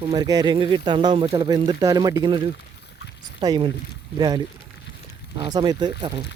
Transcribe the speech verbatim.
ഇവന്മാർക്ക് ഇരങ്ങ് കിട്ടാണ്ടാകുമ്പോൾ ചിലപ്പോൾ എന്തിട്ടാലും അടിക്കുന്നൊരു ടൈമുണ്ട് ഗ്രാല്. ആ സമയത്ത് ഇറങ്ങും.